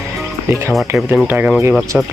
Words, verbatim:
এই খামারটার ভিতরে আমি টাকা মুরগির বাচ্চা